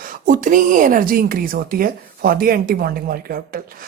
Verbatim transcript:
उतनी ही energy increase होती है for the anti bonding molecular orbital.